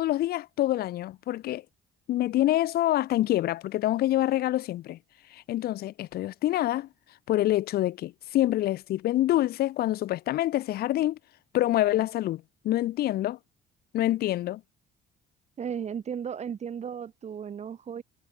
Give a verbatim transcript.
todos los días, todo el año, porque me tiene eso hasta en quiebra, porque tengo que llevar regalos siempre. Entonces, estoy obstinada por el hecho de que siempre les sirven dulces cuando supuestamente ese jardín promueve la salud. No entiendo, no entiendo. Eh, entiendo, entiendo tu enojo